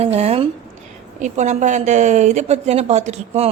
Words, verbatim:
இப்போ நம்ம அந்த இதை பற்றி தானே பார்த்துட்ருக்கோம்.